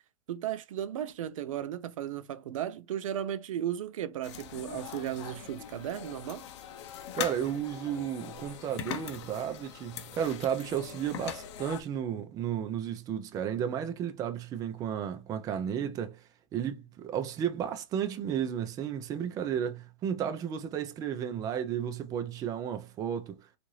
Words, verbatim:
Tu tá estudando bastante agora, né? Tá fazendo a faculdade. Tu geralmente usa o quê pra, tipo, auxiliar nos estudos? Caderno, normal? Cara, eu uso o computador, o tablet. Cara, o tablet auxilia bastante no, no- nos estudos, cara. Ainda mais aquele tablet que vem com a, com a caneta. Ele auxilia bastante mesmo, é sem, sem brincadeira. Com um tablet você tá escrevendo lá e daí você pode tirar uma foto.